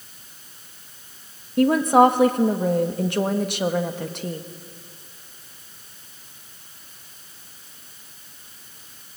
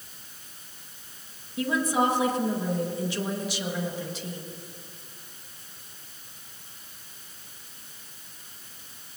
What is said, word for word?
He went softly from the room and joined the children at their tea.